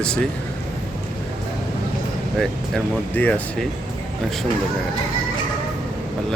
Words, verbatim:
এর মধ্যেই আছি, অনেক সুন্দর জায়গাটা।